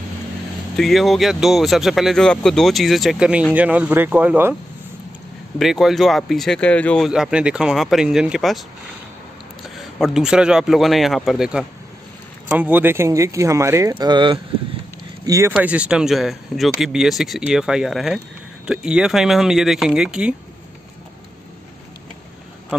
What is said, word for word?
तो ये हो गया दो। सबसे पहले जो आपको दो चीज़ें चेक करनी, इंजन ऑयल, ब्रेक ऑयल। और ब्रेक ऑयल जो आप पीछे का जो आपने देखा वहाँ पर इंजन के पास, और दूसरा जो आप लोगों ने यहाँ पर देखा, हम वो देखेंगे कि हमारे ई एफ आई सिस्टम जो है, जो कि B S six E F I आ रहा है, तो ई एफ आई में हम ये देखेंगे कि